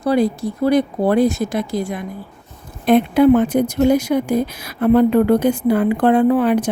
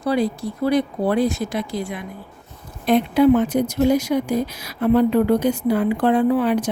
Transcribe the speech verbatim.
করে কি করে করে সেটা কে জানে। একটা মাছের ঝোলের সাথে আমার ডোডোকে স্নান করানো আর